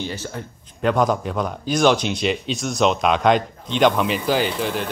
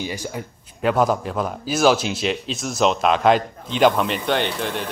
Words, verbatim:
也是，哎，不要抛到，不要抛到，一只手倾斜，一只手打开，移到旁边，对对对对。